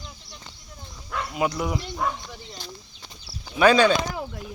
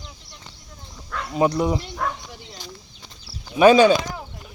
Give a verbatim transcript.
मतलब नहीं नहीं नहीं